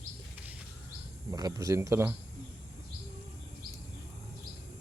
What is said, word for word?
Makaporsyento, no?